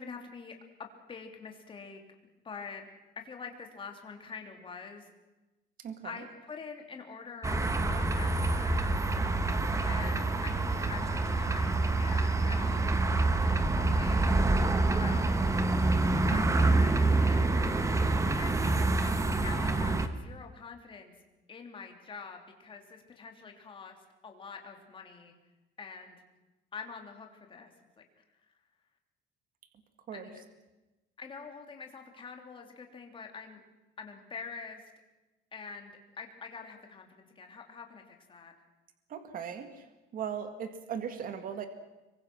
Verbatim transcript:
gonna have to be a big mistake, but I feel like this last one kind of was. Okay. I put in an order of and now I have zero confidence in my job because this potentially cost a lot of money and I'm on the hook for this. It's like, Of I course. mean, I know holding myself accountable is a good thing, but I'm I'm embarrassed and I I gotta have the confidence again. How how can I fix that? Okay. Well, it's understandable that